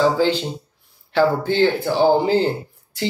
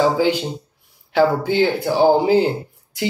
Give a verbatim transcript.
salvation have appeared to all men,